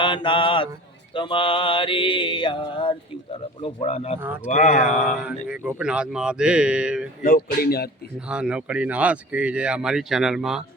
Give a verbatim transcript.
નાથ તમારી આરતી ઉતારો. બોલો ભોળાનાથ ભગવાન, ગોપીનાથ મહાદેવ. નવકડીની આરતી. હા, નવકડી નાથ કે જે અમારી ચેનલમાં